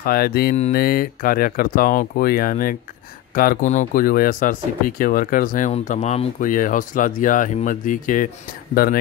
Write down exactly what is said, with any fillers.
कायदीन ने कार्यकर्ताओं को यानी कारकुनों को जो एस आर सी पी के वर्कर्स हैं उन तमाम को ये हौसला दिया, हिम्मत दी कि डरने